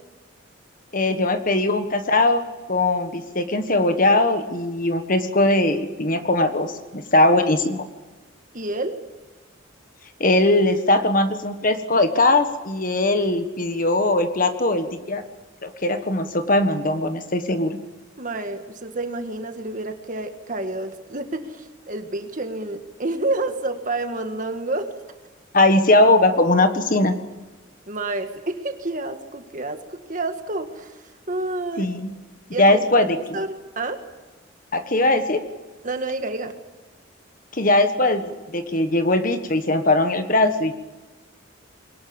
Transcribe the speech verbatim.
Eh, yo me pedí un casado con bistec encebollado y un fresco de piña con arroz. Estaba buenísimo. ¿Y él? Él está tomándose un fresco de cas y él pidió el plato del día. Creo que era como sopa de mondongo, no estoy segura. Mae, ¿usted se imagina si le hubiera ca- caído el, el bicho en, el- en la sopa de mondongo? Ahí se ahoga como una piscina. Mae, sí, qué asco, qué asco, qué asco. Ay, Sí. ¿y Ya ese después de que, pastor? ¿Ah? ¿a qué iba a decir? No, no, diga, diga. Que ya después de que llegó el bicho y se me paró en el brazo y